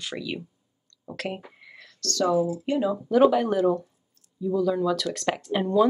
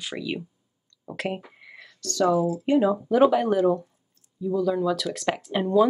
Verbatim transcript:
for you. Okay, so you know, little by little, you will learn what to expect. And once